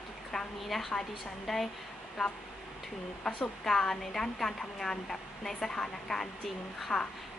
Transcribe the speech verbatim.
ครั้งนี้นะคะดิฉันได้รับถึงประสบการณ์ในด้านการทำงานแบบในสถานการณ์จริงค่ะ